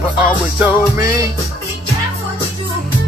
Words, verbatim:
always told me.